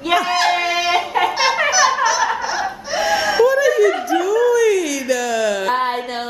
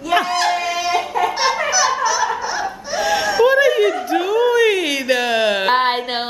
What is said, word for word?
Yeah. What are you doing? I know.